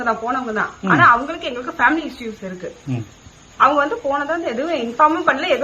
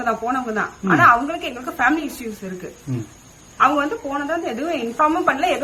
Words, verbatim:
போனவங்க தான். ஆனா அவங்களுக்கு எங்களுக்கு ஃபேமிலி இஷ்யூஸ் இருக்கு. அவங்க வந்து போனதான் எதுவும் இன்ஃபார்மும் பண்ணல.